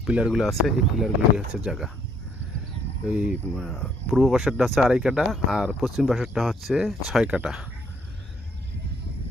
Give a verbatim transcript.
পিলারগুলো আছে এই পিলারগুলোই হচ্ছে জায়গা। এই পূর্ব পাশেরটা হচ্ছে আড়াই কাটা আর পশ্চিম পাশেরটা হচ্ছে ছয় কাটা।